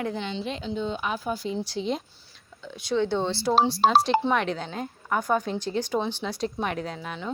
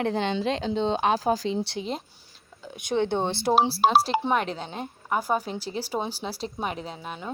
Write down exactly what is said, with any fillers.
ಮಾಡಿದ್ದಾನೆ ಅಂದರೆ ಒಂದು ಹಾಫ್ ಹಾಫ್ ಇಂಚಿಗೆ ಶೂ ಇದು ಸ್ಟೋನ್ಸ್ನ ಸ್ಟಿಕ್ ಮಾಡಿದ್ದಾನೆ. ಹಾಫ್ ಹಾಫ್ ಇಂಚಿಗೆ ಸ್ಟೋನ್ಸ್ನ ಸ್ಟಿಕ್ ಮಾಡಿದ್ದೇನೆ ನಾನು.